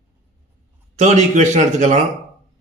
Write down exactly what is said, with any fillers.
Third equation எடுத்துக்கலாம்.